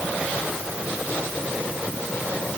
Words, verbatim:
(no speech)